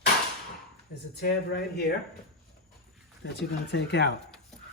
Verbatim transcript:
There's a tab right here that you're going to take out.